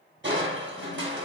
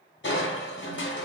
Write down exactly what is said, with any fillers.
(no speech)